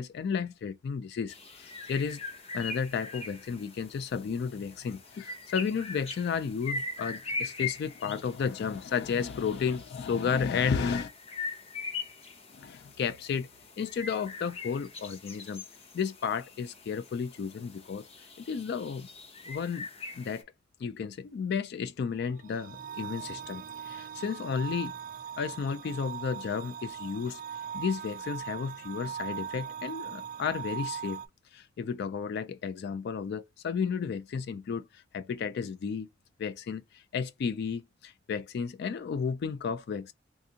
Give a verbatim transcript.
and life-threatening disease. There is another type of vaccine, we can say sub-unit vaccine. Sub-unit vaccines are used uh, a specific part of the germ, such as protein, sugar, and capsid instead of the whole organism. This part is carefully chosen because it is the one that, you can say, best stimulant the immune system. Since only a small piece of the germ is used, these vaccines have a fewer side effects and uh, are very safe. If we talk about like example of the subunit vaccines include hepatitis V vaccine, H P V vaccines, and whooping cough vaccine.